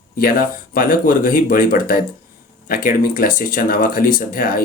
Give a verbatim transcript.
याला पालकवर्गही बळी पडतायत. अकॅडमिक क्लासेसच्या नावाखाली सध्या